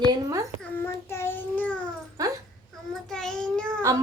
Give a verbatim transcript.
ಏನಮ್ಮ?